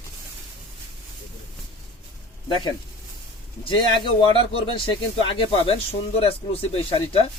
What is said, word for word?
দেখেন, যে আগে অর্ডার করবেন সে কিন্তু আগে পাবেন সুন্দর এক্সক্লুসিভ এই শাড়িটা।